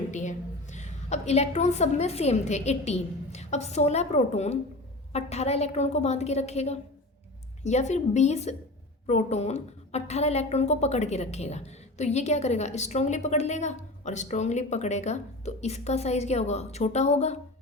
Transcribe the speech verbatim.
Twenty है। अब electron सब में सेम थे एटीन। अब सोलह प्रोटॉन अट्ठारह इलेक्ट्रॉन को बांध के रखेगा या फिर बीस प्रोटॉन अट्ठारह इलेक्ट्रॉन को पकड़ के रखेगा। तो ये क्या करेगा, स्ट्रांगली पकड़ लेगा, और स्ट्रांगली पकड़ेगा तो इसका साइज क्या होगा, छोटा होगा,